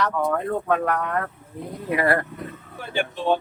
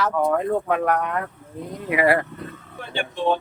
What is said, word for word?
ขอให้ลูกมารักนี่ฮะจะตัว